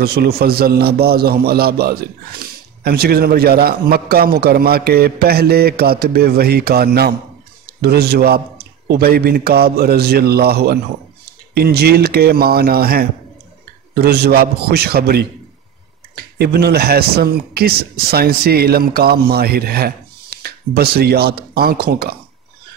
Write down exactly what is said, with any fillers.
रसूल फज़्ज़लना बाज़हुम अला बाज़। एमसीक्यू नंबर ग्यारह, मक्का मुकरमा के पहले कातिब वही का नाम। दुरुस्त जवाब उबई बिन काब रज़ियल्लाहु अन्हु। इंजील के माना हैं। दुरुस्त जवाब खुशखबरी। इब्नुल हैसम किस साइंसी इल्म का माहिर है? बसरियात, आँखों का।